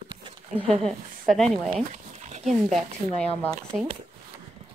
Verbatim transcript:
But anyway, getting back to my unboxing.